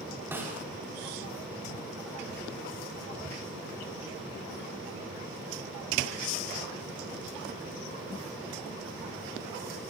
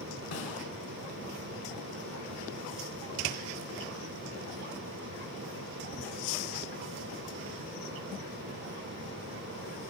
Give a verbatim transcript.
(no speech)